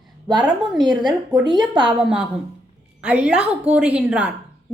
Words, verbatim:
வரம்பு மீறுதல் கொடிய பாவமாகும். அல்லாஹ் கூறுகின்றான்,